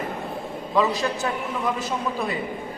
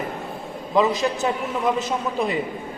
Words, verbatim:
বরং স্বেচ্ছায় পূর্ণভাবে সম্মত হয়ে